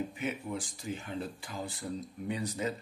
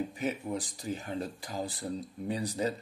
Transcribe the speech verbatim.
paid was three hundred thousand, means that